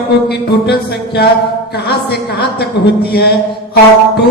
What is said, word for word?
की टोटल संख्या कहां से कहां तक होती है और